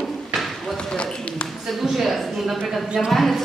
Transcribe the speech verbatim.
От, це дуже, ну, наприклад, для мене це